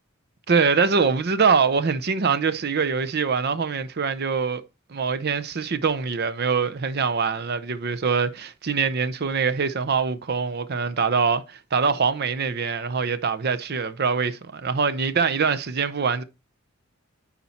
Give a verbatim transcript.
对，但是我不知道，我很经常就是一个游戏玩到后面，突然就某一天失去动力了，没有很想玩了。就比如说今年年初那个黑神话悟空，我可能打到打到黄梅那边，然后也打不下去了，不知道为什么。然后你一旦一段时间不玩